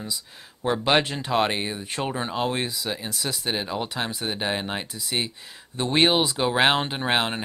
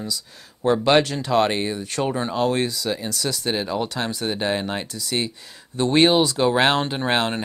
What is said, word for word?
where Budge and Toddy, the children, always uh, insisted at all times of the day and night to see the wheels go round and round and